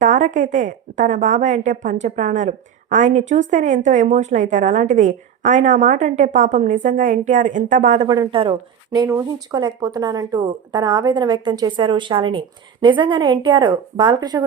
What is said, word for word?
తారకైతే తన బాబాయ్ అంటే పంచప్రాణాలు. ఆయన్ని చూస్తేనే ఎంతో ఎమోషనల్ అవుతారు. అలాంటిది ఆయన ఆ మాట అంటే పాపం నిజంగా ఎన్టీఆర్ ఎంత బాధపడి ఉంటారో నేను ఊహించుకోలేకపోతున్నానంటూ తన ఆవేదన వ్యక్తం చేశారు శాలిని. నిజంగానే ఎన్టీఆర్ బాలకృష్ణ